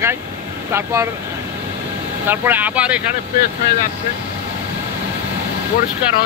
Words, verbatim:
তারপর তারপরে আবার এখানে পেস্ট হয়ে যাচ্ছে, পরিষ্কার